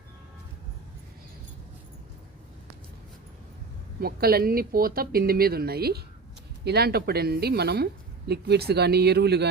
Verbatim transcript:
మొక్కలన్నీ పూత పిండి మీద ఉన్నాయి. ఇలాంటప్పుడండి మనం లిక్విడ్స్ కానీ ఎరువులు కానీ